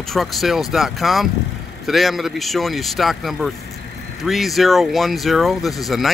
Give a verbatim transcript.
truck sales dot com. Today I'm going to be showing you stock number three zero one zero. This is a